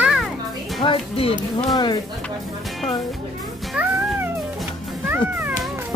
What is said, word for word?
Heart din, heart. Heart.